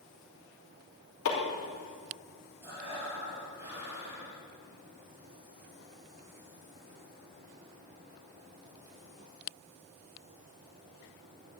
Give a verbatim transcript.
(no speech)